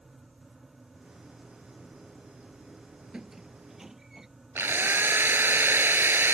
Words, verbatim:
(no speech)